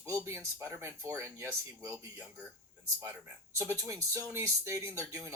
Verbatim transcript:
will be in Spider-Man four, and yes, he will be younger than Spider-Man. So between Sony stating they're doing